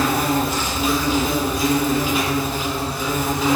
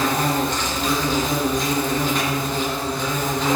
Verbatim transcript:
(no speech)